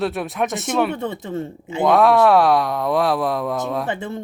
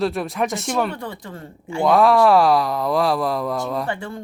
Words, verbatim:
좀 살짝 씹어. 친구도 좀. 와, 와, 와, 와, 와. 친구가 너무